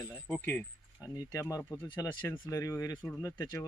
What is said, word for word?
Okay. आणि त्यामार्फत त्याला शेण स्लरी वगैरे सोडूनच त्याच्यावर